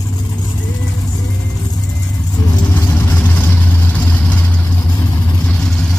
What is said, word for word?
(no speech)